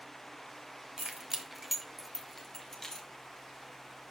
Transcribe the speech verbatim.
(no speech)